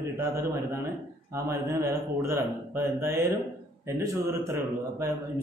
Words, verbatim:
കിട്ടാത്തൊരു മരുന്നാണ്. ആ മരുന്നിന് വില കൂടുതലാണ്. അപ്പോൾ എന്തായാലും എൻ്റെ ഷുഗർ ഇത്രയേ ഉള്ളൂ. അപ്പോൾ